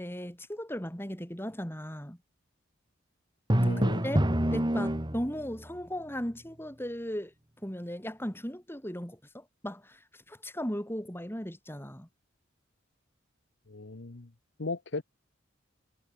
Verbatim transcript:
때 친구들 만나게 되기도 하잖아. 근데 근데 막 너무 성공한 친구들 보면은 약간 주눅 들고 이런 거 없어? 막 스포츠가 몰고 오고 막 이런 애들 있잖아. 음, 뭐, 걔